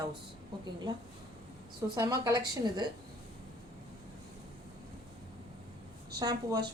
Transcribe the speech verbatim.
Blouse. ஓகேங்களா? So செம collection இது. Shampoo wash